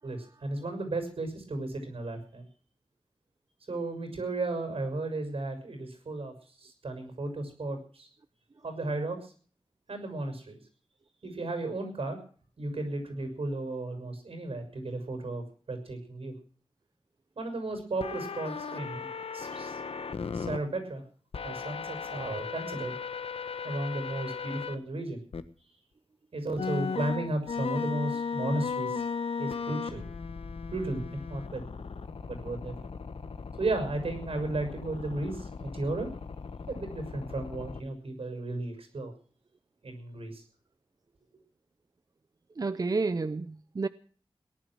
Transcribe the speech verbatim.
list, and it's one of the best places to visit in a lifetime. So Victoria, I heard, is that it is full of stunning photo spots of the high rocks and the monasteries. If you have your own car, you can literally pull over almost anywhere to get a photo of breathtaking view. One of the most popular spots in Sarapetra, the sunsets are considered among the most beautiful in the region. It's also climbing up some of the most monasteries is brutal, brutal in hot weather, but worth it. So yeah, I think I would like to go to the Greece, Meteora, a bit different from what you know people really explore in Greece. Okay. um,